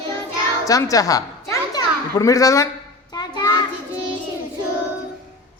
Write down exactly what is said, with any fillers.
చెంచా. ఇప్పుడు మీరు చదవండి.